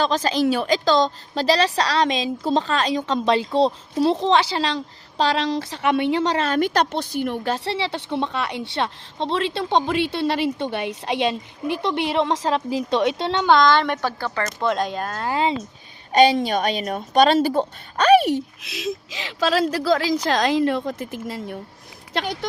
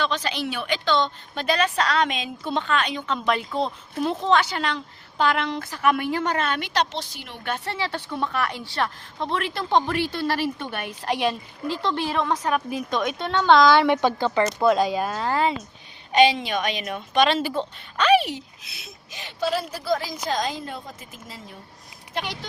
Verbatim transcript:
Ako sa inyo, ito, madalas sa amin, kumakain yung kambal ko. Kumukuha siya ng, parang sa kamay niya marami, tapos sinugasan niya, tapos kumakain siya. Paboritong paborito na rin to guys. Ayan, hindi to biro, masarap din to. Ito naman, may pagka-purple, ayan. Ayan nyo, ayan o, parang dugo. Ay! Parang dugo rin siya, ayun o, kung titignan nyo. Tsaka ito,